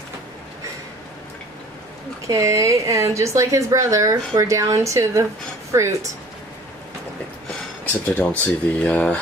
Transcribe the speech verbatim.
Okay, and just like his brother, we're down to the fruit. Except I don't see the, uh...